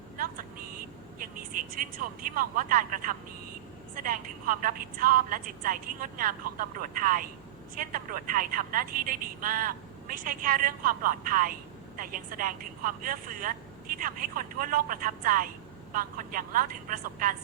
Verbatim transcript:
นอกจากนี้ยังมีเสียงชื่นชมที่มองว่าการกระทำนี้แสดงถึงความรับผิดชอบและจิตใจที่งดงามของตำรวจไทยเช่นตำรวจไทยทำหน้าที่ได้ดีมากไม่ใช่แค่เรื่องความปลอดภัยแต่ยังแสดงถึงความเอื้อเฟื้อที่ทำให้คนทั่วโลกประทับใจบางคนยังเล่าถึงประสบการณ์